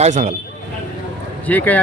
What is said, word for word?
काय सांगाल? जे काही